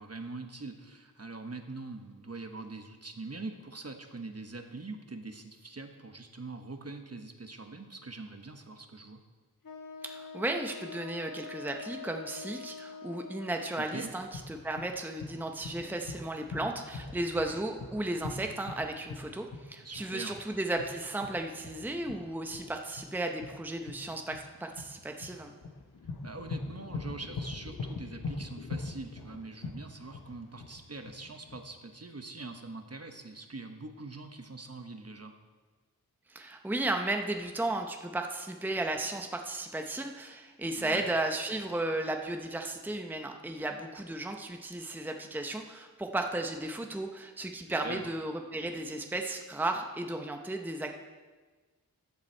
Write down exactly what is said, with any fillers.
vraiment utile. Alors maintenant, il doit y avoir des outils numériques pour ça. Tu connais des applis ou peut-être des sites fiables pour justement reconnaître les espèces urbaines, parce que j'aimerais bien savoir ce que je vois. Ouais, je peux te donner euh, quelques applis comme Seek ou Ok, iNaturalist hein, qui te permettent euh, d'identifier facilement les plantes, les oiseaux ou les insectes hein, avec une photo. Tu veux super. surtout des applis simples à utiliser ou aussi participer à des projets de sciences par- participatives? Bah, honnêtement, je recherche surtout des applis qui sont faciles, tu vois, mais je veux bien savoir comment participer à la science participative aussi, hein, ça m'intéresse. Est-ce qu'il y a beaucoup de gens qui font ça en ville déjà? Oui, hein, même débutant, hein, tu peux participer à la science participative et ça aide Ouais, à suivre euh, la biodiversité humaine, hein. Et il y a beaucoup de gens qui utilisent ces applications pour partager des photos, ce qui permet super. de repérer des espèces rares et d'orienter des